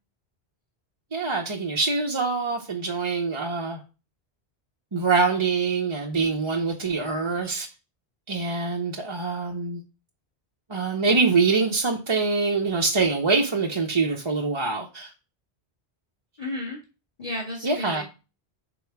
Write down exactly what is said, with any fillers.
Yeah, taking your shoes off, enjoying uh, grounding and being one with the earth, and um, uh, maybe reading something. You know, staying away from the computer for a little while. Mhm. Yeah, that's a good idea. Yeah,